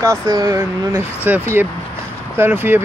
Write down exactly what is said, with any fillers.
ca să nu, ne, să, fie, să nu fie